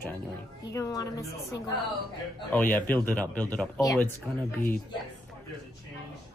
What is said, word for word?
January. You don't want to miss a single one. Oh yeah, build it up, build it up. Oh, yeah. It's gonna be